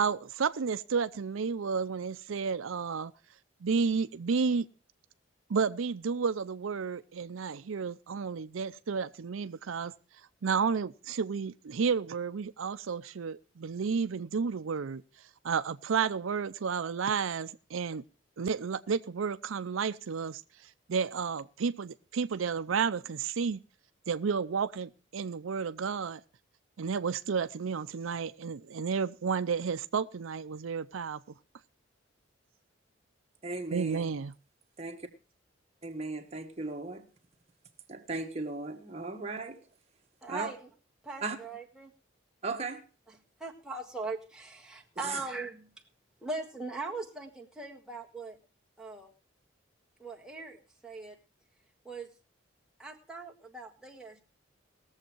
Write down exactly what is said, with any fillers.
Uh, something that stood out to me was when it said, uh, be, be, but be doers of the word and not hearers only. That stood out to me because not only should we hear the word, we also should believe and do the word, uh, apply the word to our lives, and let let the word come life to us. That uh, people people that are around us can see that we are walking in the word of God, and that was stood out to me on tonight. And and everyone that has spoke tonight was very powerful. Amen. Amen. Thank you. Amen. Thank you, Lord. Thank you, Lord. All right. Hi, uh, Pastor uh, Adrian. Okay. Apostle Adrian. Um, listen, I was thinking too about what uh, what Eric said. Was I thought about this?